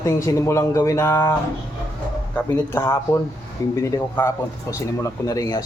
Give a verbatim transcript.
Ating sinimulang gawin na cabinet kahapon, yung binili ko kahapon, so sinimulan ko na rin